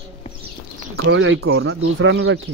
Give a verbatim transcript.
खोलो एक और ना, दूसरा ना रखी।